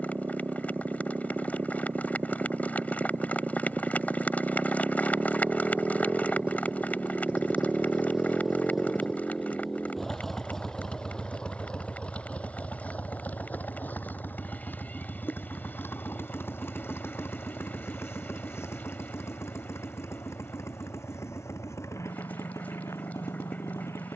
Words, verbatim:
(no speech)